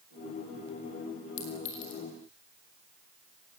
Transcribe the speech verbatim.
(no speech)